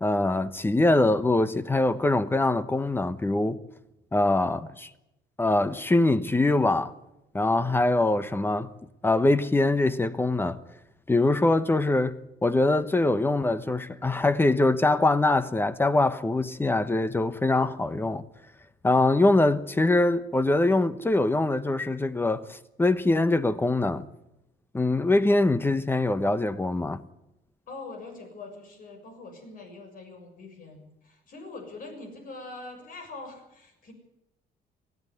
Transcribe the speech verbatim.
呃企业的路由器，它有各种各样的功能，比如呃虚呃虚拟局域网，然后还有什么呃 V P N 这些功能。比如说就是我觉得最有用的就是啊还可以就是加挂 N A S 呀、加挂服务器啊，这些就非常好用。嗯，用的其实我觉得用最有用的就是这个 V P N 这个功能。嗯，V P N 你之前有了解过吗？哦，我了解过，就是包括我现在也有在用 V P N，所以我觉得你这个这个爱好。